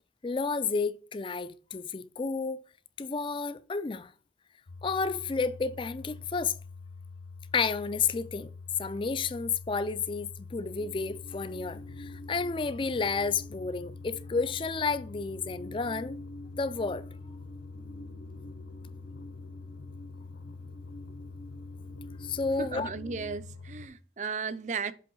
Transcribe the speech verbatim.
Logic like do we go to war or now? Or flip a pancake first? I honestly think some nations' policies would be way funnier and maybe less boring if questions like these and run the world. So what? Yes, uh, that